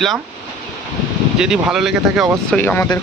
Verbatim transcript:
দিলাম। যদি ভালো লেগে থাকে অবশ্যই আমাদের